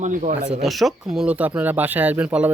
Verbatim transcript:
আচ্ছা দর্শক, মূলত আপনারা বাসায় আসবেন পলা